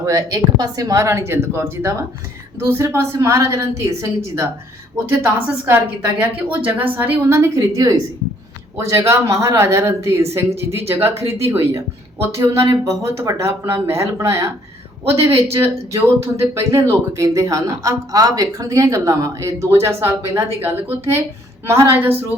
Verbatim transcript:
ਹੋਇਆ। ਇੱਕ ਪਾਸੇ ਮਹਾਰਾਣੀ ਜਿੰਦ ਕੌਰ ਜੀ ਦਾ ਵਾ, ਦੂਸਰੇ ਪਾਸੇ ਮਹਾਰਾਜਾ ਰਣਧੀਰ ਸਿੰਘ ਜੀ ਦਾ ਉੱਥੇ ਤਾਂ ਸੰਸਕਾਰ ਕੀਤਾ ਗਿਆ ਕਿ ਉਹ ਜਗ੍ਹਾ ਸਾਰੀ ਉਹਨਾਂ ਨੇ ਖਰੀਦੀ ਹੋਈ ਸੀ। ਉਹ ਜਗ੍ਹਾ ਮਹਾਰਾਜਾ ਰਣਧੀਰ ਸਿੰਘ ਜੀ ਦੀ ਜਗ੍ਹਾ ਖਰੀਦੀ ਹੋਈ ਆ। ਉੱਥੇ ਉਹਨਾਂ ਨੇ ਬਹੁਤ ਵੱਡਾ ਆਪਣਾ ਮਹਿਲ ਬਣਾਇਆ। ਉਹਦੇ ਵਿੱਚ ਜੋ ਉੱਥੋਂ ਦੇ ਪਹਿਲੇ ਲੋਕ ਕਹਿੰਦੇ ਹਨ, ਆ ਵੇਖਣ ਦੀਆਂ ਗੱਲਾਂ ਵਾ, ਇਹ ਦੋ ਹਜ਼ਾਰ ਸਾਲ ਪਹਿਲਾਂ ਦੀ ਗੱਲ ਕਿ ਉੱਥੇ ਮਹਾਰਾਜਾ ਸਰੂਪ